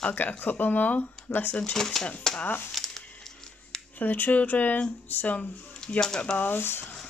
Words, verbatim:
I'll get a couple more, less than two percent fat. For the children, some yogurt bars.